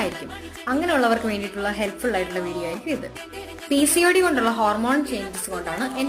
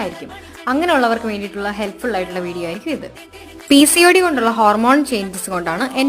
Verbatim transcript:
ആയിരിക്കും. അങ്ങനെയുള്ളവർക്ക് വേണ്ടിയിട്ടുള്ള ഹെൽപ്ഫുൾ ആയിട്ടുള്ള വീഡിയോ ആയിരിക്കും ഇത്. പി സി ഒ ഡി കൊണ്ടുള്ള ഹോർമോൺ ചേഞ്ചസ് കൊണ്ടാണ്